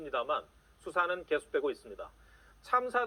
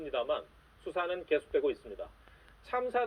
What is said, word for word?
합니다만 수사는 계속되고 있습니다. 참사